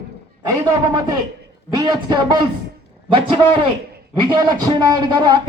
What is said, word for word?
ఐదవ బహుమతి BHK bulls వచ్చిగారి Vijayalakshmi Naidu గారు